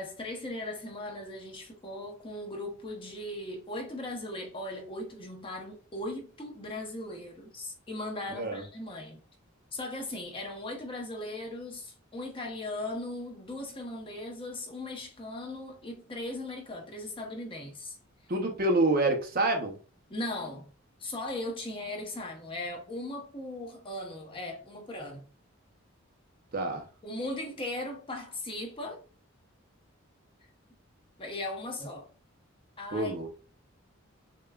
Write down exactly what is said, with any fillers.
As três primeiras semanas a gente ficou com um grupo de oito brasileiros. Olha, oito, juntaram oito brasileiros e mandaram pra É. Alemanha. Só que assim, eram oito brasileiros, um italiano, duas finlandesas, um mexicano e três americanos, três estadunidenses. Tudo pelo Eric Simon? Não, só eu tinha Eric Simon. É uma por ano, é, uma por ano. Tá. O mundo inteiro participa e é uma só. Ai, Ô,